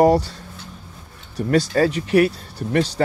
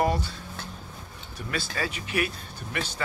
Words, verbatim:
to miseducate, to misdiagnose.